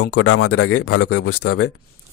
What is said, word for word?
অঙ্কটা আমাদের আগে ভালো করে বুঝতে হবে।